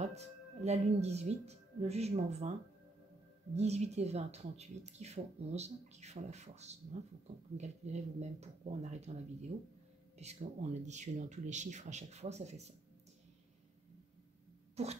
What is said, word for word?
La lune dix-huit, le jugement vingt, dix-huit et vingt, trente-huit, qui font onze, qui font la force. Hein, vous, vous calculerez vous-même pourquoi en arrêtant la vidéo, puisqu'en additionnant tous les chiffres à chaque fois, ça fait ça. Pour